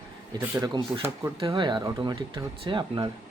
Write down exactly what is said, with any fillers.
এটা তো এরকম পুশ আপ করতে হয়, আর অটোমেটিকটা হচ্ছে আপনার